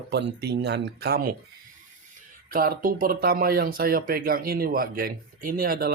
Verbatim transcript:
kepentingan kamu. Kartu pertama yang saya pegang ini, Wak Geng, ini adalah